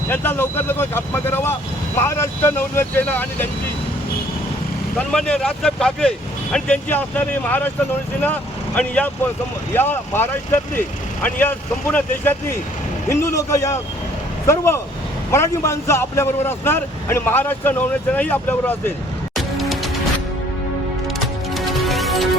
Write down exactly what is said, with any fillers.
यांचा लवकर लवकर खात्मा करावा. महाराष्ट्र नवनिर्माण सेना आणि त्यांची सन्मान्य राजसाहेब ठाकरे आणि त्यांची असणारी महाराष्ट्र नवनिर्माण सेना आणि या या महाराष्ट्रातली आणि या संपूर्ण देशातली हिंदू लोक या सर्व मराठी माणसं आपल्याबरोबर असणार आणि महाराष्ट्र नवनिर्माण सेनाही आपल्याबरोबर असेल.